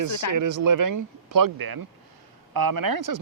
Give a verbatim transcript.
It is living, plugged in. Um, and Aaron says